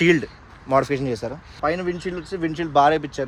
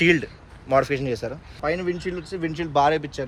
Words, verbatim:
Shield modification చేశారు. పైన windshield ఇచ్చి విండ్షీల్డ్ బార్ వేయించారు.